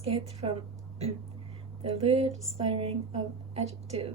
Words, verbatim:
get from the lurid slurring of adjectives.